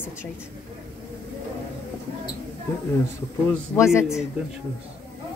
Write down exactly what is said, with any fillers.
Is it right? Uh, suppose was it? Dangerous.